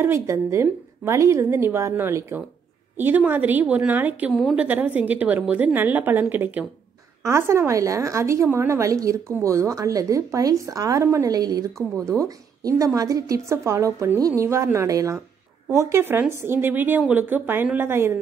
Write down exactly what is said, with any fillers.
பார்வை தந்து வலியிலிருந்து நிவாரணம் அளிக்கும். இது மாதிரி ஒரு நாளைக்கு மூன்று தடவை செஞ்சுட்டு வரும்போது நல்ல பலன் கிடைக்கும். ஆசன வாயில் அதிகமான வலி இருக்கும்போதோ அல்லது பைல்ஸ் ஆரம்ப நிலையில் இருக்கும்போதோ இந்த மாதிரி டிப்ஸை ஃபாலோ பண்ணி நிவாரணம் அடையலாம். ஓகே ஃப்ரெண்ட்ஸ், இந்த வீடியோ உங்களுக்கு பயனுள்ளதாக இருந்தால்